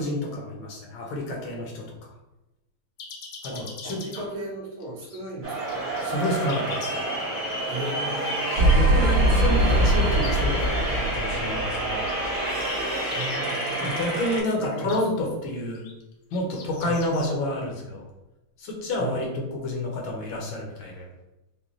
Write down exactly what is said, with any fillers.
人とかもいましたね。アフリカ系の人とか。あと、アフリカ系の人は少ないんですか？すごい少なかったです。僕が住んだ地域の人とか逆になんかトロントっていうもっと都会な場所があるんですけど、そっちは割と黒人の方もいらっしゃるみたいで。